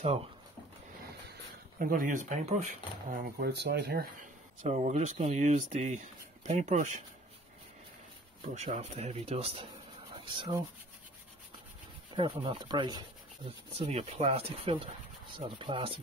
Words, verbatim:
So I'm going to use a paintbrush. Um, we'll go outside here. So we're just going to use the paintbrush, brush off the heavy dust like so. Careful not to break. It's only a plastic filter, so the plastic